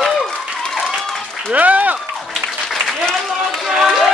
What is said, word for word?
Yeah!